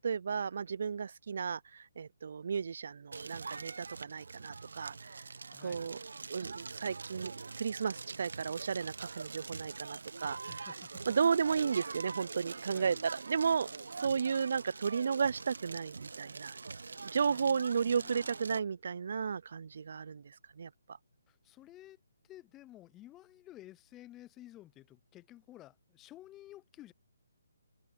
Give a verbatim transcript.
例えば、ま、自分が好きな、えっと、ミュージシャンのなんかネタとかないかなとか、こう、はい。うん、最近クリスマス近いからおしゃれなカフェの情報ないかなとか、ま、どうでもいいんですよね、ほんとに考はい。えたら。でも、そういうなんか取り逃したくないみたいな、情報に乗り遅れたくないみたいな感じがあるんですかね、やっぱ。それってでも、いわゆる エスエヌエス 依存っていうと、結局ほら、承認欲求じゃ